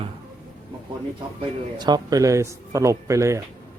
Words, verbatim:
บางคนนี่ช็อกไปเลยช็อกไปเลยสลบไปเลยอ่ะ